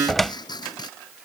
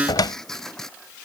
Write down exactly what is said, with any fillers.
(no speech)